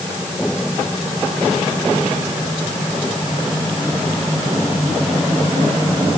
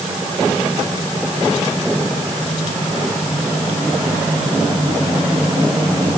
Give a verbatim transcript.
(no speech)